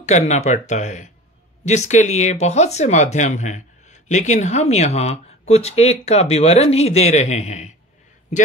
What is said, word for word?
करना पड़ता है, जिसके लिए बहुत से माध्यम हैं, लेकिन हम यहाँ कुछ एक का विवरण ही दे रहे हैं।